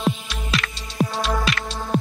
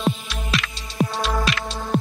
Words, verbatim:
(no speech)